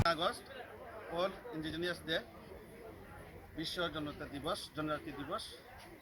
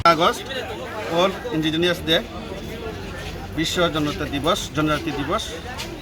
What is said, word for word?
August all engineers day, বিশ্ব জনতা দিবস, জনজাতি দিবস।